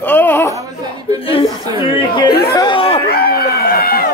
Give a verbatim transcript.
Oh! How is that even necessary?